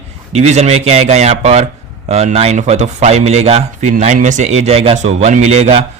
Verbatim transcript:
division में क्या आएगा यहाँ पर नाइन हो तो फाइव मिलेगा, फिर नाइन में से एट जाएगा सो वन मिलेगा,